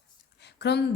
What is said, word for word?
그런데